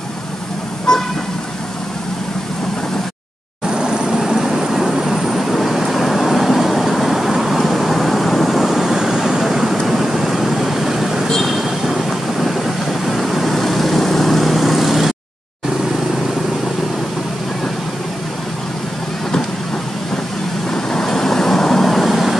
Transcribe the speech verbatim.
(no speech)